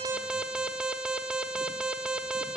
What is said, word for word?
(no speech)